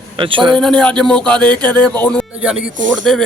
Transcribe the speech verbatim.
ਅੱਛਾ, ਪਰ ਇਹਨਾਂ ਨੇ ਅੱਜ ਮੌਕਾ ਦੇ ਕੇ ਦੇ ਉਹਨੂੰ ਯਾਨੀ ਕਿ ਕੋਰਟ ਦੇ